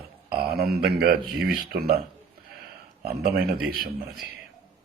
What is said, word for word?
ఆనందంగా జీవిస్తున్న అందమైన దేశం మనది.